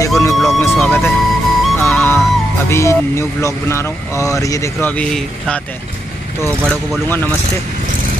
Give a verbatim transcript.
एक और new blog में स्वागत है। आ, अभी न्यू ब्लॉग बना रहा हूँ और ये देख रहा हूँ अभी रात है तो बड़ों को बोलूँगा नमस्ते।